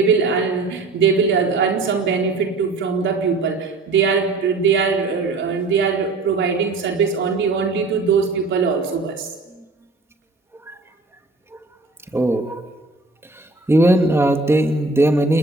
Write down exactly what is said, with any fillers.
will earn they will uh, earn some benefit to from the pupil. They are they are uh, uh, they are providing service only only to those people also bus. Oh, even uh, they there are many